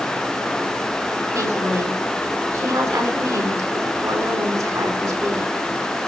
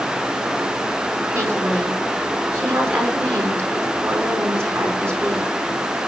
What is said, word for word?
Either way, he was at the inn, however late, by his work.